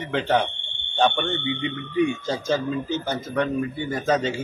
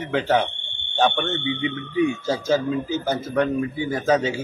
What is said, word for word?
बेटा तापर दी दी मिनट चार चार मिनट पांच पांच मिनट नेता देखी